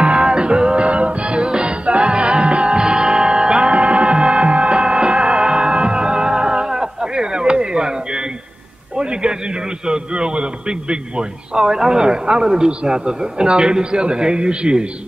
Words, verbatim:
I love to fly. Hey, that was yeah. fun, gang. Why don't you guys introduce a girl with a big, big voice? All right, I'll, All right. I'll introduce half of her, and okay. I'll introduce the other okay, half. Okay, here she is.